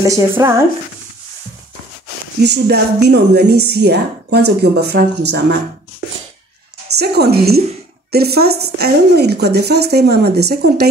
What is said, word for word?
Frank, you should have been on your knees here. Kwanza ukiomba Frank msamaha. Secondly, the first, I don't know, it was the first time ama the second time